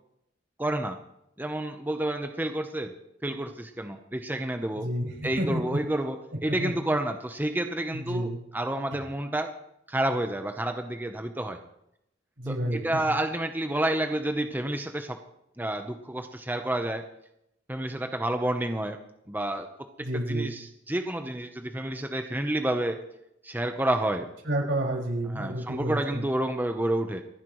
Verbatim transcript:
করে না। যেমন বলতে পারেন যে ফেল করছে, "ফেল করছিস কেন? রিক্সা কিনে দেব, জি। এই করব, ওই করব।" এটা কিন্তু করে না। তো সেই ক্ষেত্রে কিন্তু জি, আরো আমাদের মনটা খারাপ হয়ে যায় বা খারাপের দিকে ধাবিত হয়। তো জি ভাই। এটা আল্টিমেটলি বলাই লাগবে যদি ফ্যামিলির সাথে সব আ দুঃখ কষ্ট শেয়ার করা যায়, ফ্যামিলির সাথে একটা ভালো বন্ডিং হয় বা জি, প্রত্যেকটা জি। জিনিস যেকোনো জিনিস যদি ফ্যামিলির সাথে ফ্রেন্ডলি ভাবে শেয়ার করা হয়, শেয়ার করা হয়, জি, হ্যাঁ, একদম ঠিক সম্পর্কটা বলেছেন। কিন্তু ওরকমভাবে গড়ে উঠে।